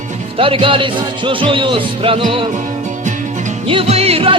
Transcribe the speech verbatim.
вторгались в чужую страну. Не вы,